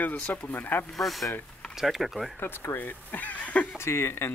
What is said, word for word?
As a supplement. Happy birthday. Technically. That's great. Tea and